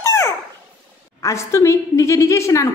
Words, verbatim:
আজ তুমি নিজে নিজে স্নান